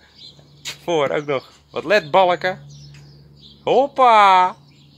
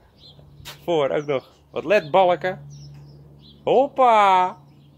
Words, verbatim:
Voor ook nog wat ledbalken. Hoppa!